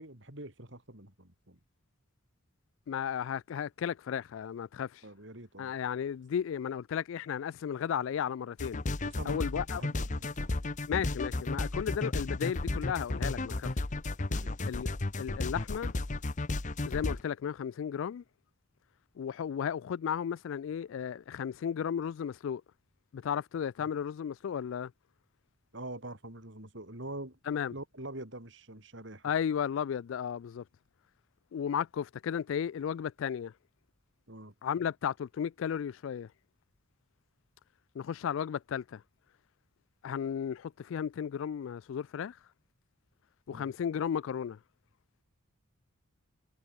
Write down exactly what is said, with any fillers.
بحب الفراخ اكتر من اللحمه المفرومه. ما هك- هاكلك فراخ، ما تخافش. طب يا ريت آه، والله. يعني دي ما انا قلت لك إيه، احنا هنقسم الغدا على ايه، على مرتين. اول بقى ماشي ماشي، ما كل ده البدايل دي كلها هقولها لك، ما تخافش. ال- ال- اللحمه زي ما قلت لك مية وخمسين جرام، وح- وه- وخد معاهم مثلا ايه آه، خمسين جرام رز مسلوق. بتعرف ت- تعمل الرز المسلوق ولا؟ اه بعرف اعمل رز مسلوق، اللي هو تمام. اللي هو الابيض ده، مش مش شعريه حتى. ايوه الابيض ده، اه بالظبط. ومعاك كفته كده، انت ايه الوجبه التانيه اه عامله بتاع تلتمية كالوري وشويه. نخش على الوجبه التالته، هنحط فيها ميتين جرام صدور فراخ، اه و50 جرام مكرونه.